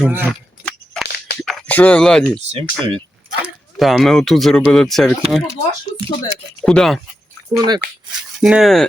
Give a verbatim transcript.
Що, Владі? Всім привіт. Так, ми отут заробили це вікно. Куди? Куник. Не,